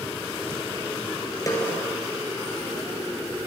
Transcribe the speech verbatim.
(no speech)